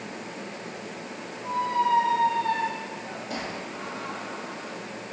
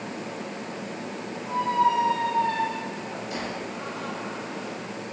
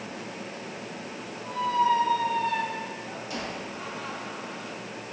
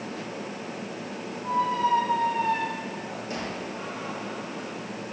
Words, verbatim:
(no speech)